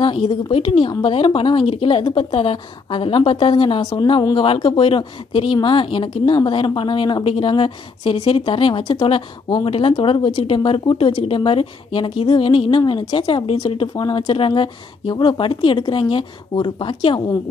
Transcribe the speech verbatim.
தான் இதுக்கு போயிட்டு நீ ஐம்பதாயிரம் பணம் வாங்கியிருக்கல, அது பத்தாதா? அதெல்லாம் பத்தாதுங்க, நான் சொன்னால் உங்கள் வாழ்க்கை போயிடும் தெரியுமா, எனக்கு இன்னும் ஐம்பதாயிரம் பணம் வேணும் அப்படிங்கிறாங்க. சரி சரி தரேன், வச்சு தொலை, உங்கள்கிட்டலாம் தொடர்பு வச்சுக்கிட்டேன் பாரு, கூட்டு வச்சுக்கிட்டேன் பாரு, எனக்கு இது வேணும் இன்னும் வேணும் சேச்சா அப்படின்னு சொல்லிட்டு ஃபோனை வச்சிடுறாங்க. எவ்வளோ படுத்தி எடுக்கிறாங்க. ஒரு பாக்கியா